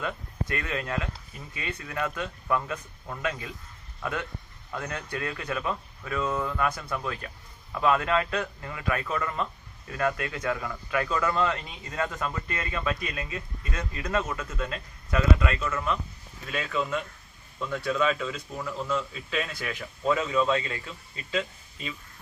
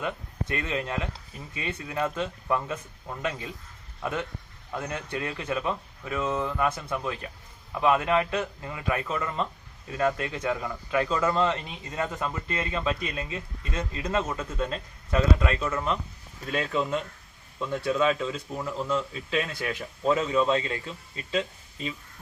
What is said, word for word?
ചെയ്തു കഴിഞ്ഞാൽ in case ഇതിനകത്ത് ഫംഗസ് ഉണ്ടെങ്കിൽ അത് അതിന് ചെടികൾക്ക് ചിലപ്പോൾ ഒരു നാശം സംഭവിക്കാം. അപ്പോൾ അതിനായിട്ട് നിങ്ങൾ ട്രൈക്കോഡർമ ഇതിനകത്തേക്ക് ചേർക്കണം. ട്രൈക്കോഡർമ ഇനി ഇതിനകത്ത് സമ്പുഷ്ടീകരിക്കാൻ പറ്റിയില്ലെങ്കിൽ ഇത് ഇടുന്ന കൂട്ടത്തിൽ തന്നെ ശകലം ട്രൈക്കോഡർമ ഇതിലേക്ക് ഒന്ന് ഒന്ന് ചെറുതായിട്ട് ഒരു സ്പൂൺ ഒന്ന് ഇട്ടതിന് ശേഷം ഓരോ ഗ്രോ ബാഗിലേക്കും ഇട്ട് ഈ